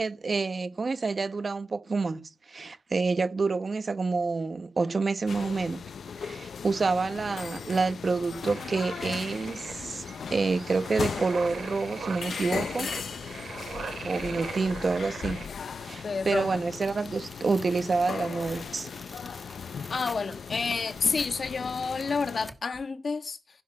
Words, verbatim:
eh, con esa ella dura un poco más. Ella duró con esa como ocho meses más o menos. Usaba la, la del producto que es, eh, creo que de color rojo, si no me equivoco, o vino tinto, algo así. De Pero rojo. bueno, esa era la que us- utilizaba de la Nudes. Ah, bueno, eh, sí, o sea, yo la verdad antes